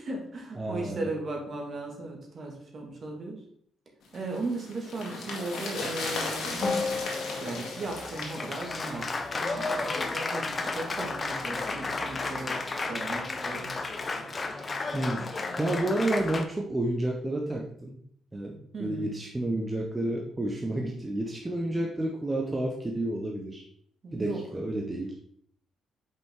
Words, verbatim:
O işlere bir Ee, bakmam lazım. Evet, o tarz bir şey olmuş olabilir. Ee, onun dışında şu an için böyle e, yaptığım hobiler Ya bu aralar ben çok oyuncaklara taktım. Yani Hı böyle hı. yetişkin oyuncakları hoşuma gidiyor. Yetişkin oyuncakları kulağa tuhaf geliyor olabilir. Bir dakika, Yok. öyle değil.